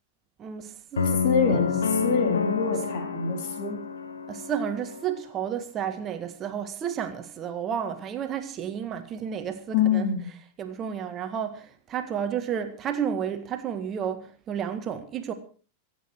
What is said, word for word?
嗯，丝丝人，丝人就是彩虹的丝。丝好像是丝绸的丝还是哪个丝和思想的思，我忘了，反正因为它谐音嘛，具体哪个丝可能也不重要。然后它主要就是它这种为它这种鱼油有两种，一种